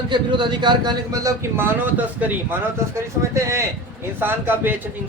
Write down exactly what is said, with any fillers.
के विरुद्ध अधिकार कहने का मतलब कि मानव तस्करी, मानव तस्करी समझते हैं, इंसान का बेच